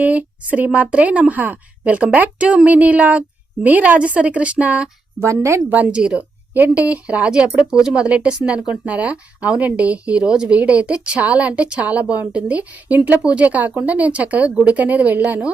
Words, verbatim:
శ్రీమాత్రే నమః. Welcome back to మినీలాగ్. Me Rajeshwari Krishna one nine one zero. ఏంటి రాజీ అప్పుడే పూజ మొదలెట్టేసింది అనుకుంటున్నారా? అవునండి, ఈరోజు వీడైతే చాలా అంటే చాలా బాగుంటుంది. ఇంట్లో పూజే కాకుండా నేను చక్కగా గుడికి అనేది వెళ్ళాను.